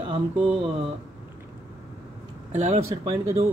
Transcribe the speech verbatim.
हमको alarm set point का जो